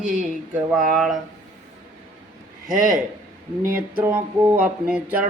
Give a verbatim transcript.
एक वाण है, नेत्रों को अपने चरण